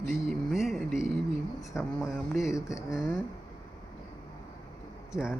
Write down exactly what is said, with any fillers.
டெய்லியுமே டெய்லியுமே செம்ம அப்படியே இருக்குது. ஜான்